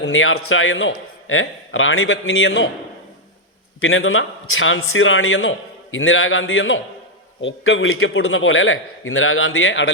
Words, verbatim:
ഉണ്ണിയാർച്ച എന്നോ ഏഹ് റാണി പത്മിനി എന്നോ പിന്നെ എന്തെന്നാ ഝാൻസി റാണി എന്നോ ഇന്ദിരാഗാന്ധി എന്നോ ഒക്കെ വിളിക്കപ്പെടുന്ന പോലെ അല്ലെ. ഇന്ദിരാഗാന്ധിയെ അടൽ